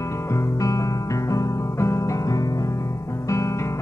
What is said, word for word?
(no speech)